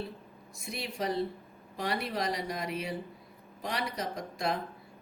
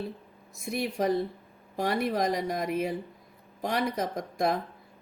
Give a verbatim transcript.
श्रीफल, पानी वाला नारियल, पान का पत्ता,